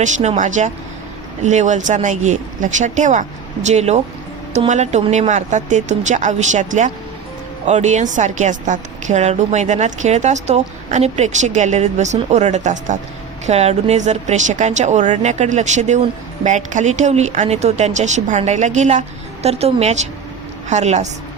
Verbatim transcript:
प्रश्न माझ्या लेवलचा नाहीये. लक्षात ठेवा, जे लोक तुम्हाला टोमणे मारतात ते तुमच्या आयुष्यातल्या ऑडियन्स सारखे असतात. खेळाडू मैदानात खेळत असतो आणि प्रेक्षक गॅलरीत बसून ओरडत असतात. खेळाडूने जर प्रेक्षकांच्या ओरडण्याकडे लक्ष देऊन बॅट खाली ठेवली आणि तो त्यांच्याशी भांडायला गेला तर तो मॅच हारलास.